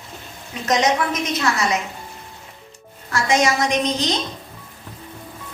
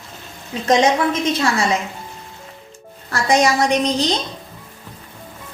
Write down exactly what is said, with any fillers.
Colour पण किती छान आलाय. आता यामध्ये मी ही